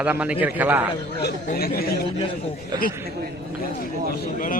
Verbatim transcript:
দাদা মানিকের খেলা।